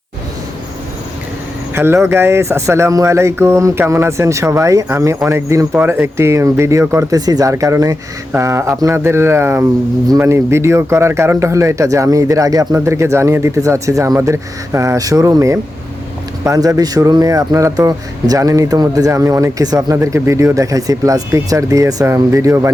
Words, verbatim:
Hello guys, আসসালামু আলাইকুম। কেমন আছেন সবাই? আমি অনেক দিন পর একটি ভিডিও করতেছি, যার কারণে আপনাদের মানে ভিডিও করার কারণটা হলো এটা যে আমি এদের আগে আপনাদেরকে জানিয়ে দিতে চাচ্ছি যে আমাদের শোরুমে, পাঞ্জাবি শোরুমে আপনারা তো জানেন ইতিমধ্যে যে আমি অনেক কিছু আপনাদেরকে ভিডিও দেখাইছি, প্লাস পিকচার দিয়ে ভিডিও বানিয়ে